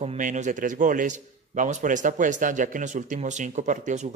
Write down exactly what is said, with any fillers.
con menos de tres goles. Vamos por esta apuesta, ya que en los últimos cinco partidos jugados